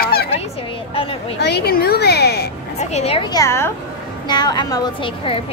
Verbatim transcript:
Are you serious? Oh, no, wait. Oh, you can move it. Okay, there we go. Now Emma will take her